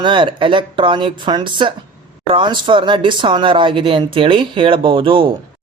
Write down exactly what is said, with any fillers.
Electronic funds ಟ್ರಾನ್ಸ್ಫರ್ನ ಡಿಸ್ಆನರ್ ಆಗಿದೆ ಅಂತೇಳಿ ಹೇಳಬಹುದು.